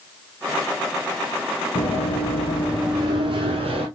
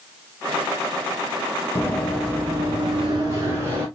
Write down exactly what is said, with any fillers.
(no speech)